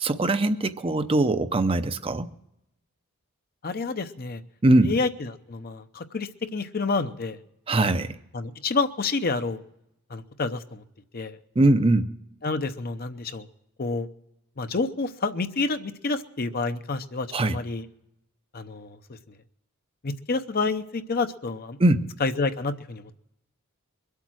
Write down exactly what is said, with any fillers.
そこら辺ってこう、どうお考えですか？あれはですね、うん。エーアイ っていうのは、その、まあ、確率的に振る舞うので、はい。あの、一番欲しいであろう、あの、答えを出すと思っていて、うんうん。なので、その、なんでしょう、こう、まあ、情報をさ見つけだ見つけ出すっていう場合に関しては、ちょっとはい。あまり、あの、そうですね、見つけ出す場合については、ちょっと、あんうん。使いづらいかなっていう風に思って